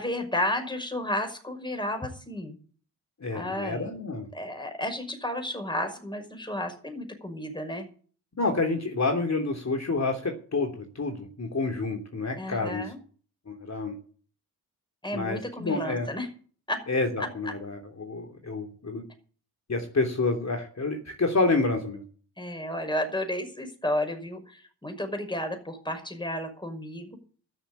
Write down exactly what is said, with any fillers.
Verdade, o churrasco virava assim, É, não ai, era eh, a gente fala churrasco, mas no churrasco tem muita comida, né. Não, que a gente lá no Rio Grande do Sul, o churrasco é todo, é tudo, um conjunto, não é carnes. Aham. Era É mas muita que bom, é comilança, né. é exato, né, era o eu eu e as pessoas, ah, eu fica só a lembrança mesmo. É, olha, eu adorei sua história, viu. Muito obrigada por partilhá-la comigo.